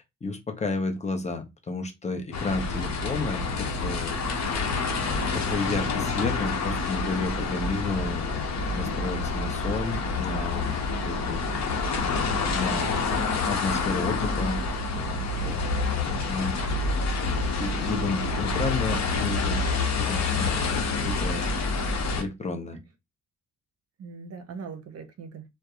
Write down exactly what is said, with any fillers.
и успокаивает глаза, потому что экран телефона- это такой яркий свет, он просто не даёт организму настроиться на сон, на какую-то, на атмосферу отдыха. Вот. М, либо центральная, либо либо электронная. М-да, аналоговая книга.